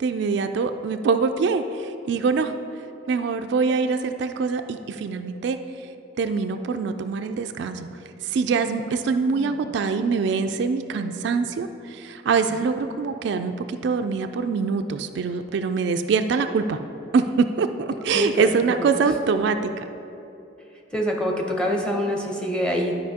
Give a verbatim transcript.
de inmediato me pongo en pie y digo, no, mejor voy a ir a hacer tal cosa y, y finalmente termino por no tomar el descanso. Si ya es, estoy muy agotada y me vence mi cansancio, a veces logro como quedarme un poquito dormida por minutos, pero, pero me despierta la culpa. Es una cosa automática. Sí, o sea, como que tu cabeza aún así sigue ahí